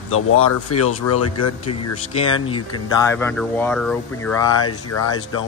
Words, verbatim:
The water feels really good to your skin. You can dive underwater, open your eyes. Your eyes don't